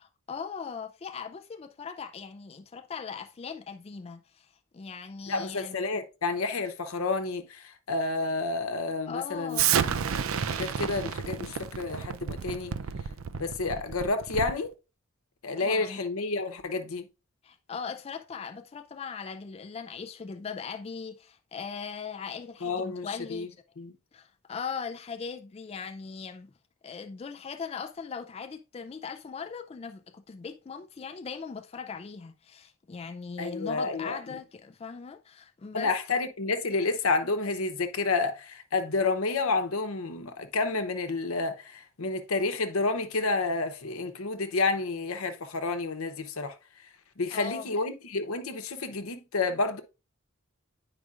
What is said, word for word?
آه، في ع بُصّي باتفرّج ع يعني اتفرّجت على أفلام قديمة، لأ يعني مسلسلات، يعني يحيى الفخراني آآ، مثلًا آه. حاجات كده الحاجات مش فاكرة حد ب تاني، بس جرّبتِ يعني؟ ليالي آه. الحلمية والحاجات دي. آه، اتفرّجت ع باتفرّج طبعًا على جل اللي أنا أعيش في جلباب أبي، آآ، عائلة الحاج آه، نور متولي، الشريف، إمم. آه، الحاجات دي يعني آآ، دول حاجات أنا أصلًا لو اتعادت مِيّة ألف مرّة كنا ف كنت في بيت مامتي يعني دايمًا باتفرّج عليها، يعني أيوه، نقعد أيوه، قعدة أيوه. ك فاهمة؟ أنا بس أحترم الناس اللي لسه عندهم هذه الذاكرة الدرامية، وعندهم كَم من ال من التاريخ الدرامي كده ف included يعني يحيى الفخراني والناس دي بصراحة، بيخلّيكِ آه. وأنتِ وأنتِ بتشوفي الجديد برضه؟